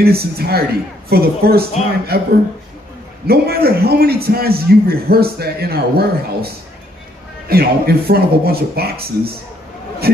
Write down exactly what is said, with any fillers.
in its entirety for the first time ever, no matter how many times you rehearse that in our warehouse, you know, in front of a bunch of boxes,